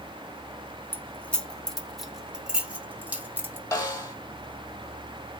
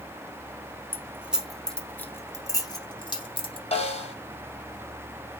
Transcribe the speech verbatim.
(no speech)